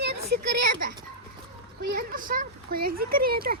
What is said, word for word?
Куян секрета. Куян нашел. Куян секрета.